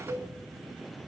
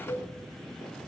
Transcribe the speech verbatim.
(no speech)